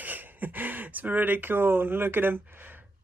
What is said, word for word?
It's really cool. Look at him.